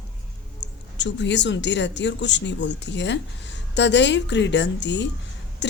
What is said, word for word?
चुप ही सुनती रहती और कुछ नहीं बोलती है। तदैव क्रीडन्ति